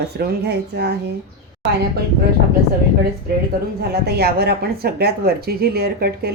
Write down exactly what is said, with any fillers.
पसरवून घ्यायचं आहे. पायनॅपल क्रश आपल्या सगळीकडे स्प्रेड करून झाला. तर यावर आपण सगळ्यात वरची जी लेअर कट केली